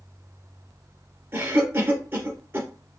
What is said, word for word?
(no speech)